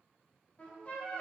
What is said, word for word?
(no speech)